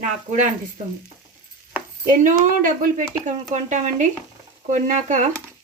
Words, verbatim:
నాకు కూడా అనిపిస్తుంది. ఎన్నో డబ్బులు పెట్టి కొంటామండి, కొన్నాక